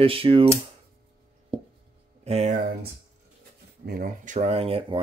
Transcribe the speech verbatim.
issue, and, you know, trying it.